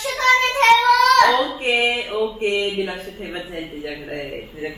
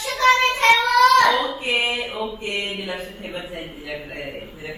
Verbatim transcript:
Okay okay मी लक्ष ठेवत जाईल तुझ्याकडे.